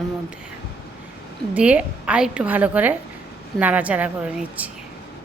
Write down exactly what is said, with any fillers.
মধ্যে দিয়ে আরেকটু ভালো করে নাড়াচাড়া করে নিচ্ছি।